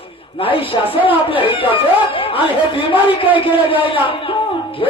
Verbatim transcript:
नाही शासन आपल्या हिताचं आणि हे बिमारी काय केलं जायला